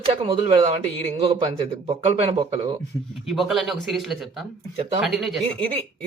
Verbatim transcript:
వచ్చాక మొదలు పెడదామంటే ఈ ఇంకొక పంచాయతీ బొక్కల పైన బొక్కలు. ఈ బొక్కలన్నీ ఒక సిరీస్ లో చెప్తాం చెప్తాం ఇది